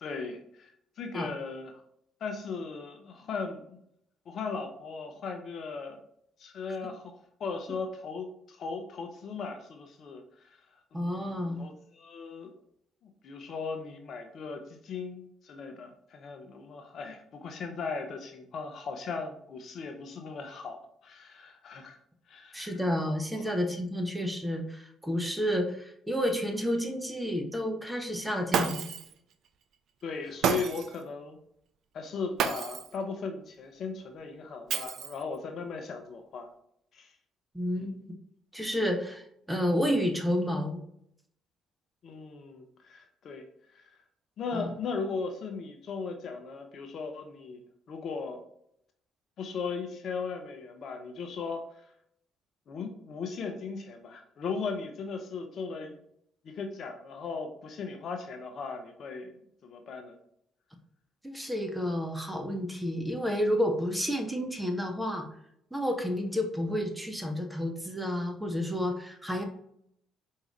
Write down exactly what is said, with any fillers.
对，这嗯，个，但是换不换老婆，换个车，或或者说投投投资嘛，是不是？嗯，哦，投资，比如说你买个基金之类的，看看能不能。哎，不过现在的情况好像股市也不是那么好。是的，现在的情况确实，股市因为全球经济都开始下降。对，所以我可能还是把大部分钱先存在银行吧，然后我再慢慢想怎么花。嗯，就是呃，未雨绸缪。嗯，对。那嗯那如果是你中了奖呢？比如说你如果不说一千万美元吧，你就说无无限金钱吧。如果你真的是中了一个奖，然后不限你花钱的话，你会怎么办呢？这是一个好问题，因为如果不限金钱的话，那我肯定就不会去想着投资啊，或者说还